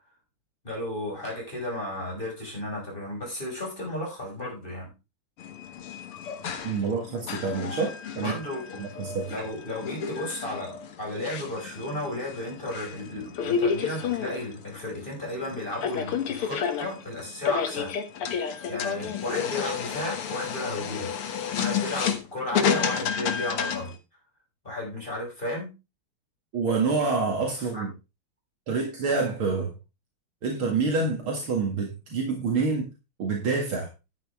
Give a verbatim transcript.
جاله حاجة كده ما قدرتش ان انا اتابعهم، بس شفت الملخص برضو يعني. الملخص بتاع الماتشات تمام. برضو ملخصات. لو لو جيت تبص على على لعب برشلونة ولعب انتر انتر ميلان، هتلاقي الفرقتين تقريبا بيلعبوا الخطة الأساسية عكسها. يعني واحد بيلعب دفاع وواحد بيلعب هجوم، واحد بيلعب كورة عالية وواحد بيلعب على الأرض، واحد مش عارف فاهم. ونوع اصلا طريقه لعب انتر ميلان اصلا بتجيب الجونين وبتدافع.